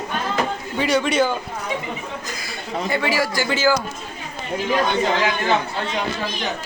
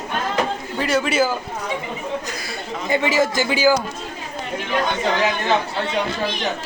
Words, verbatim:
video video এই video হচ্ছে video